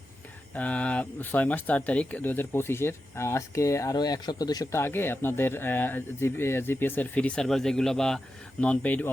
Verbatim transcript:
ছয় মাস চার তারিখ দু হাজার পঁচিশের আজকে আরও এক সপ্তাহ দুই সপ্তাহ আগে আপনাদের জিপিএসের ফ্রি সার্ভার যেগুলো বা নন পেইড